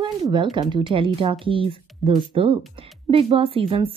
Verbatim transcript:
and welcome to Teletalkies। दोस्तों, big boss season